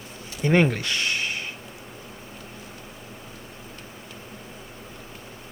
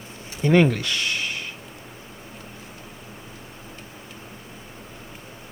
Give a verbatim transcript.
in English.